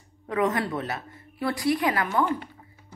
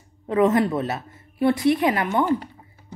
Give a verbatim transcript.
रोहन बोला। क्यों, ठीक है ना मॉम?